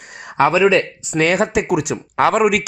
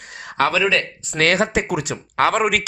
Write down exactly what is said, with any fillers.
അവരുടെ സ്നേഹത്തെക്കുറിച്ചും അവർ ഒരിക്കലും